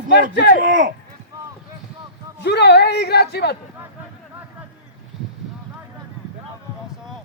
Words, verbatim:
Marcie! Żuro, ej, grać się!